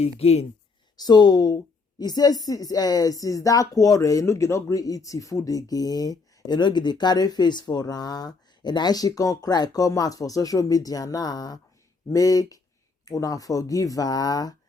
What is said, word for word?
again. So he says uh, since that quarrel, you know, you not gree eat food again. You know, get the carry face for her, and now she can cry, come out for social media now, make una forgive her.